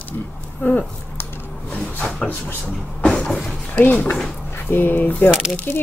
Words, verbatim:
うん、うん、さっぱりしましたね。はい、えー、ではね、切り